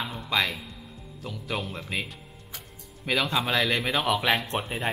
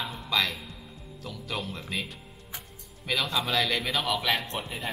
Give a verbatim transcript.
ลงไปตรงๆแบบนี้ไม่ต้องทำอะไรเลยไม่ต้องออกแรงกดใดๆ